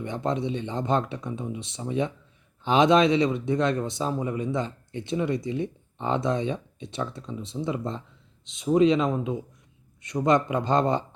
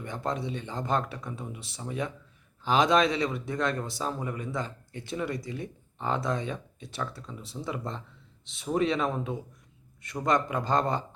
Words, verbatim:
ವ್ಯಾಪಾರದಲ್ಲಿ ಲಾಭ ಆಗ್ತಕ್ಕಂಥ ಒಂದು ಸಮಯ. ಆದಾಯದಲ್ಲಿ ವೃದ್ಧಿಗಾಗಿ ಹೊಸ ಮೂಲಗಳಿಂದ ಹೆಚ್ಚಿನ ರೀತಿಯಲ್ಲಿ ಆದಾಯ ಹೆಚ್ಚಾಗ್ತಕ್ಕಂಥ ಸಂದರ್ಭ. ಸೂರ್ಯನ ಒಂದು ಶುಭ ಪ್ರಭಾವ